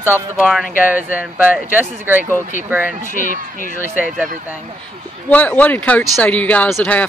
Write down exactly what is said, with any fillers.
off the bar and it goes in, but Jess is a great goalkeeper and she usually saves everything. What what did Coach say to you guys at halftime?